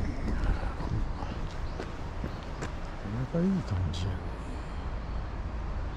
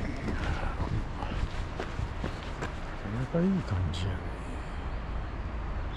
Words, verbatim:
これがいい感じやね。